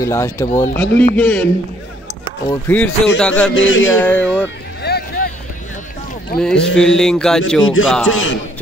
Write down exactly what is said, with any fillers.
Last ball, अगली गेंद और फिर से उठाकर दे दिया है और मिस फील्डिंग का चौका।